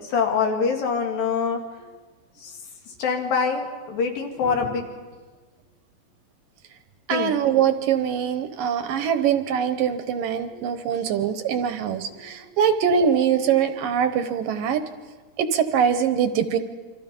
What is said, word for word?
So always on uh, standby, waiting for a big I know ping. what you mean. Uh, I have been trying to implement no phone zones in my house, like during meals or an hour before bed. It's surprisingly difficult.